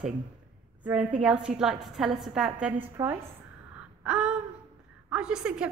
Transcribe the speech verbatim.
Is there anything else you'd like to tell us about Dennis Price? Um, I just think